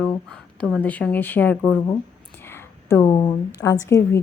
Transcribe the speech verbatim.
তোমাদের সঙ্গে শেয়ার করব। তো আজকের ভিডিও